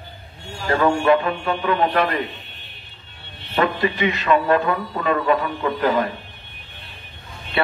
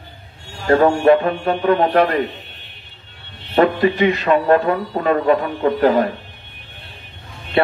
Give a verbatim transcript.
এবং গঠনতন্ত্র মোতাবেক প্রত্যেকটি সংগঠন পুনর্গঠন করতে হয়।